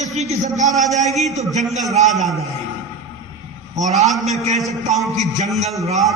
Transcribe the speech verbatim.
BJP की सरकार आ जाएगी तो जंगल राज आ जाएगी। और आज मैं कह सकता हूं कि जंगल राज